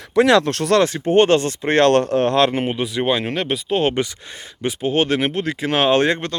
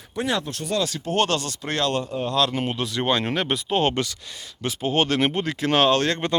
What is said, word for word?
Понятно, що зараз і погода засприяла гарному дозріванню. Не без того, без, без погоди не буде кіна, але як би там